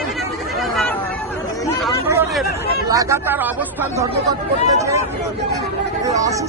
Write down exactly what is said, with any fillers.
আন্দোলনের লাগাতার অবস্থান ধর্মঘট করতেছে।